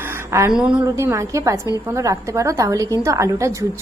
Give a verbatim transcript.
আর নুন হলুদে মাখিয়ে পাঁচ মিনিট মতো রাখতে পারো, তাহলে কিন্তু আলুটা ঝুরঝুরে